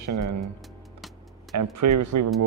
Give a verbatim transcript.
and and previously removed